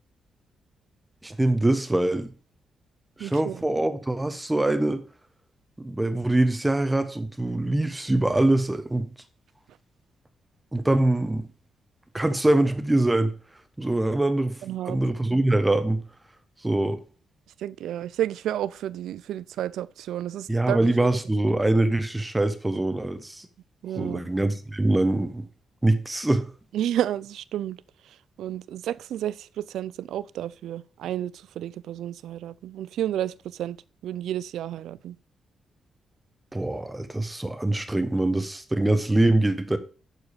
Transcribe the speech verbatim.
Ich nehme das, weil stell dir Okay. vor, auch, du hast so eine, bei- wo du jedes Jahr heiratest und du liebst sie über alles und, und dann kannst du einfach nicht mit ihr sein. Du musst aber eine andere, Dann andere haben. Person heiraten. So, Ich denke, ja, ich denke, ich wäre auch für die, für die zweite Option. Das ist ja, aber lieber wirklich, hast du so eine richtig scheiß Person als so ja, dein ganzes Leben lang nix. ja, das stimmt. Und sechsundsechzig Prozent sind auch dafür, eine zufällige Person zu heiraten. Und vierunddreißig Prozent würden jedes Jahr heiraten. Boah, Alter, das ist so anstrengend, man. Das, dein ganzes Leben geht da.